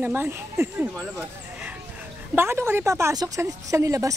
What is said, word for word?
Naman. Baka doon ka rin papasok sa, sa nilabas